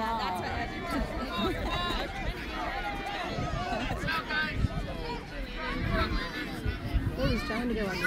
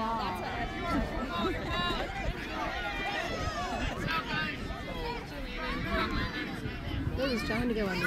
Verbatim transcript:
What is trying to go on?